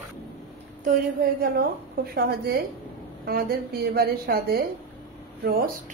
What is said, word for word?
তৈরি হয়ে গেল খুব সহজেই আমাদের বিয়েবাড়ির স্বাদে রোস্ট।